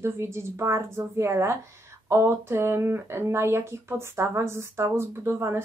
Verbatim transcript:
dowiedzieć bardzo wiele o tym, na jakich podstawach zostało zbudowane